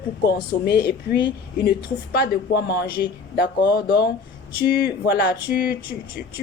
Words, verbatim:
pour consommer et puis ils ne trouvent pas de quoi manger, d'accord? Donc tu voilà tu tu tu, tu